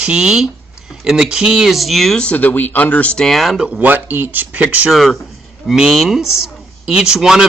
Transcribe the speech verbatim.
key. And the key is used so that we understand what each picture means. Each one of